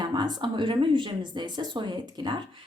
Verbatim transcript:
etkilemez ama üreme hücremizde ise soyu etkiler.